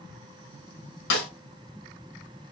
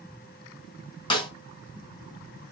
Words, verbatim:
(no speech)